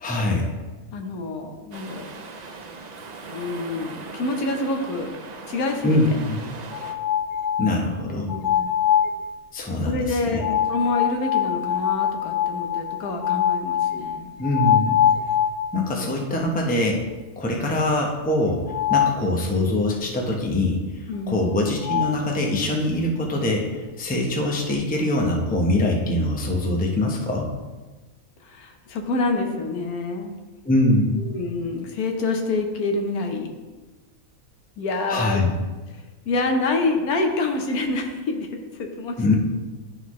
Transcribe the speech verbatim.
はい。あの、なんだろう。うーん、気持ちがすごく違いすうんぎて。うん。なるほど。そうなんでそれすね。で、このままいるべきなのかなとかって思ったりとかは考えますね。うん。なんかそういった中で、これからをなんかこう想像した時に、うん。こうご自身の中で一緒にいることで成長していけるようなこう未来っていうのは想像できますか？そこなんですよね。うん。うん、成長していける未来。いや、はい。いや、ないないかもしれないです、もし。うん。